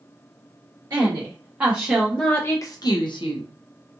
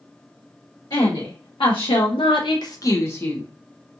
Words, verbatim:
"Annie, I shall not excuse you."